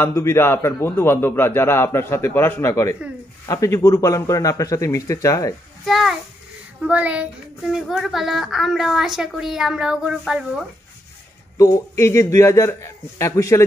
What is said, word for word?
বান্ধবীরা, আপনার বন্ধু বান্ধবরা যারা আপনার সাথে পড়াশোনা করে, আপনি যে গরু পালন করেন আপনার সাথে মিশতে চায়? চায়, বলে তুমি গরু পালো, আমরাও আশা করি আমরাও গরু পালবো। তো এই যে দুই হাজার একুশ সালে